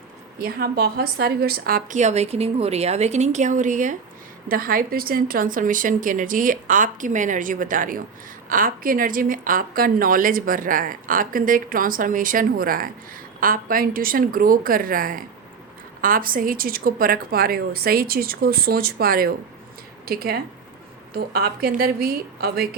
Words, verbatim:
यहाँ बहुत सारे व्यूअर्स आपकी अवेकनिंग हो रही है। अवेकनिंग क्या हो रही है? The high priest and transformation की एनर्जी, ये आपकी मैं एनर्जी बता रही हूँ। आपकी एनर्जी में आपका नॉलेज बढ़ रहा है, आपके अंदर एक ट्रांसफॉर्मेशन हो रहा है, आपका इंट्यूशन ग्रो कर रहा है, आप सही चीज़ को परख पा रहे हो, सही चीज़ को सोच पा रहे हो, ठीक है। तो आपके अंदर भी अवेकनिंग